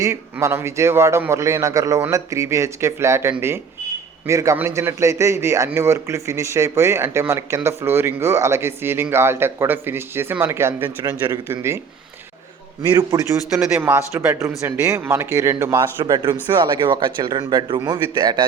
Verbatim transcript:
మనం విజయవాడ మురళీనగర్లో ఉన్న three BHK flat అండి. మీరు గమనించినట్లయితే ఇది అన్ని వర్కులు ఫినిష్ అయిపోయి, అంటే మనకి కింద ఫ్లోరింగ్ అలాగే సీలింగ్ ఆల్టెక్ కూడా ఫినిష్ చేసి మనకి అందించడం జరుగుతుంది. మీరు ఇప్పుడు చూస్తున్నది మాస్టర్ బెడ్రూమ్స్ అండి. మనకి రెండు మాస్టర్ బెడ్రూమ్స్ అలాగే ఒక చిల్డ్రన్ బెడ్రూమ్ విత్ అటాచ్